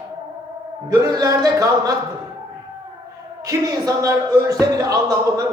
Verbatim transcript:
Gönüllerde kalmaktır. Kimi insanlar ölse bile Allah onları